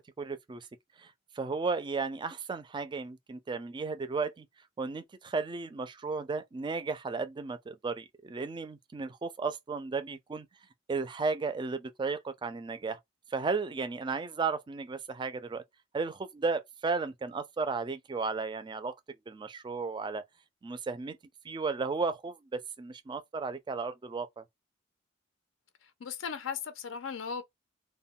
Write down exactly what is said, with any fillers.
كل فلوسِك. فهو يعني أحسن حاجة يمكن تعمليها دلوقتي هو إن أنتِ تخلّي المشروع ده ناجح على قد ما تقدري، لإن يمكن الخوف أصلًا ده بيكون الحاجة اللي بتعيقِك عن النجاح. فهل يعني أنا عايز أعرف منِّك بس حاجة دلوقتي، هل الخوف ده فعلًا كان أثّر عليكِ وعلى يعني علاقتِك بالمشروع وعلى مساهمتِك فيه والّا هو خوف بس مش مأثّر عليكِ على أرض الواقع؟ بُص، أنا حاسة بصراحة إن هو